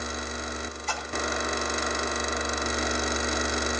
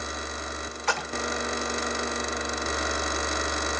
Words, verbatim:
(no speech)